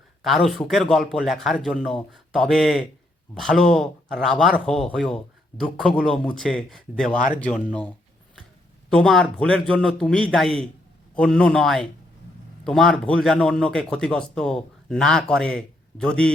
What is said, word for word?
কারো সুখের গল্প লেখার জন্য, তবে ভালো রাবার হয়েও দুঃখগুলো মুছে দেওয়ার জন্য। তোমার ভুলের জন্য তুমিই দায়ী, অন্য নয়। তোমার ভুল যেন অন্যকে ক্ষতিগ্রস্ত না করে। যদি